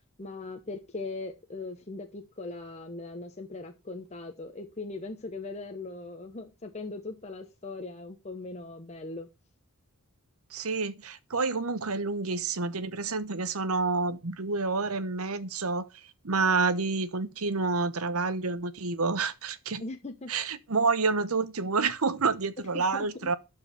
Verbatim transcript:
Ma perché, uhm, fin da piccola me l'hanno sempre raccontato e quindi penso che vederlo sapendo tutta la storia è un po' meno bello. Sì, poi comunque è lunghissima, tieni presente che sono due ore e mezzo, ma di continuo travaglio emotivo, perché muoiono tutti, muore uno dietro l'altro.